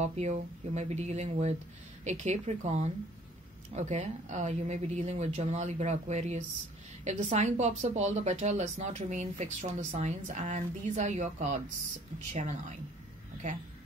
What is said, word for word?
Scorpio, you may be dealing with a Capricorn. Okay, uh, you may be dealing with Gemini, Libra, Aquarius. If the sign pops up, all the better. Let's not remain fixed on the signs. And these are your cards, Gemini. Okay.